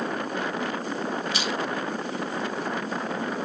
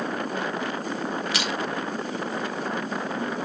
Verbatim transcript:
(no speech)